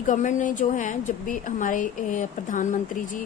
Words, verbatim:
government ने जो है, जब भी हमारे प्रधानमंत्री जी